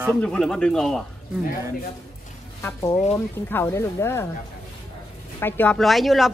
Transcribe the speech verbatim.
ส้มอยู่คนไหนมาดึงเอาอ่ะครับผมกินเข่าได้ลูกเด้อไปจอบร้อยอยู่รอบ